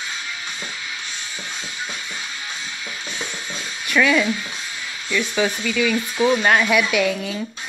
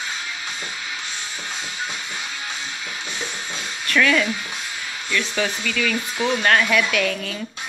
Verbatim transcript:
Trin, you're supposed to be doing school, not headbanging.